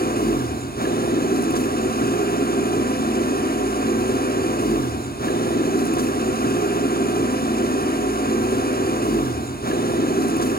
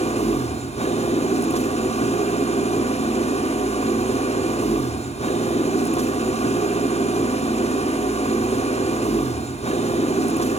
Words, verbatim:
(no speech)